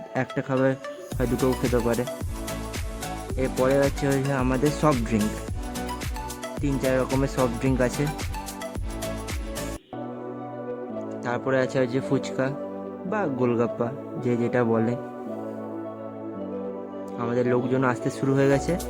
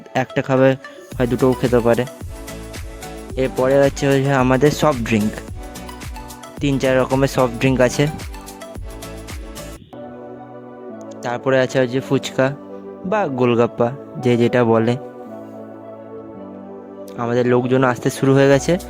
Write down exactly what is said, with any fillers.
একটা খাবে হয় দুটোও খেতে পারে। এরপরে হচ্ছে হচ্ছে আমাদের সফট ড্রিঙ্ক, তিন চার রকমের সফট ড্রিঙ্ক আছে। তারপরে আছে হচ্ছে ফুচকা বা গোলগাপ্পা, যে যেটা বলে। আমাদের লোকজন আসতে শুরু হয়ে গেছে।